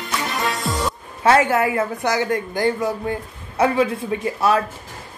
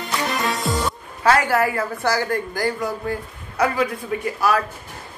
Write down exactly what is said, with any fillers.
Hi guys, आपका स्वागत है एक नए ब्लॉग में। अभी बजे सुबह के आठ